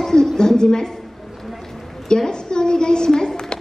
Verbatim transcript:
存じます。よろしくお願いします。